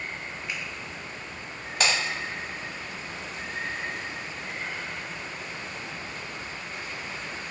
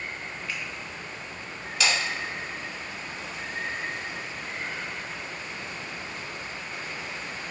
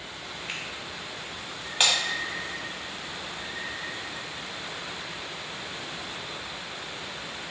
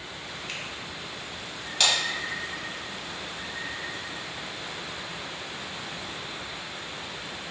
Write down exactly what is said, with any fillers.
(no speech)